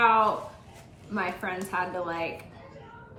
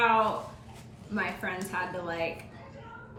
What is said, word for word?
How my friends had to like